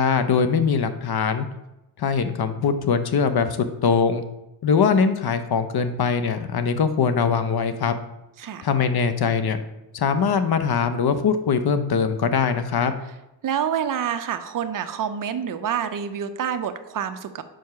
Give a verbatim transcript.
โดยไม่มีหลักฐานถ้าเห็นคำพูดชวนเชื่อแบบสุดโต่งหรือว่าเน้นขายของเกินไปเนี่ยอันนี้ก็ควรระวังไว้ครับค่ะถ้าไม่แน่ใจเนี่ยสามารถมาถามหรือว่าพูดคุยเพิ่มเติมก็ได้นะครับ แล้วเวลาค่ะคนน่ะคอมเมนต์หรือว่ารีวิวใต้บทความสุข